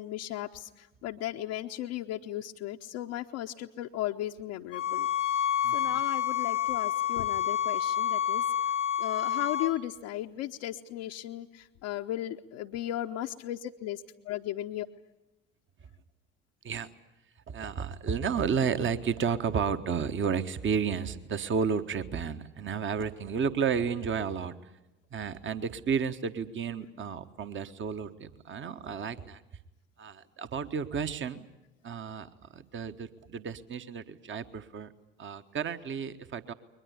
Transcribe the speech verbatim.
mishaps, but then eventually you get used to it. So my first trip will always be memorable. So now I would like to ask you another question, that is, uh, how do you decide which destination uh, will be your must visit list for a given year? Yeah. Uh, no, like, like you talk about uh, your experience, the solo trip and, and have everything. You look like you enjoy a lot. Uh, and the experience that you gain uh, from that solo trip. I know, I like that. Uh, about your question, uh, the, the, the destination that which I prefer, uh, currently, if I talk